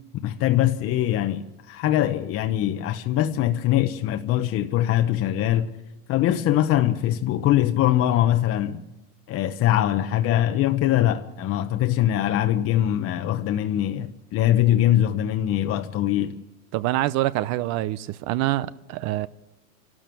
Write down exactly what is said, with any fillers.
محتاج بس ايه يعني حاجة، يعني عشان بس ما يتخنقش، ما يفضلش طول حياته شغال. فبيفصل مثلا في اسبوع، كل اسبوع مرة مثلا آه، ساعة ولا حاجة. غير كده لا، ما اعتقدش ان العاب الجيم آه، واخدة مني، اللي هي الفيديو جيمز واخدة مني وقت طويل. طب انا عايز اقول لك على حاجه بقى يا يوسف. انا